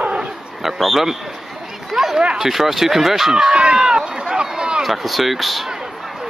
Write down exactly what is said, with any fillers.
No problem. Two tries, two conversions. Tackle Sukes.